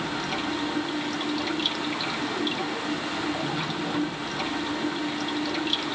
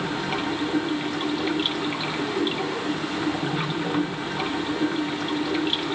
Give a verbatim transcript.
(no speech)